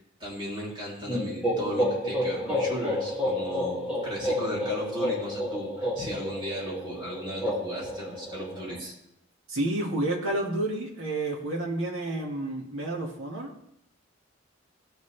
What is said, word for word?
También me encantan a mí todo lo que tiene que ver con shooters, como crecí con el Call of Duty, no sé tú si algún día lo, ju- alguna vez lo jugaste, los Call of Duties. Sí, jugué Call of Duty, eh, jugué también en Medal of Honor.